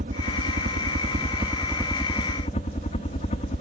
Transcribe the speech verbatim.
(no speech)